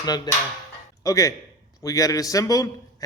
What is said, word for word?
snug down. Okay, we got it assembled.